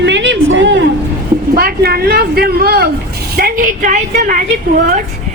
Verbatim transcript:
many booms, but none of them worked. Then he tried the magic words